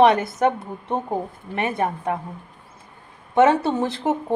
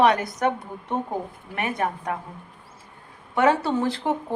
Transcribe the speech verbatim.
वाले सब भूतों को मैं जानता हूँ, परंतु मुझको